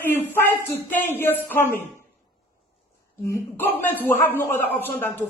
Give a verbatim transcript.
in five to ten years coming, government will have no other option than to